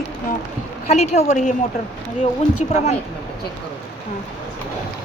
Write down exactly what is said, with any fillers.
खाली ठेव बरं हे मोटर म्हणजे उंची प्रमाण चेक करू हां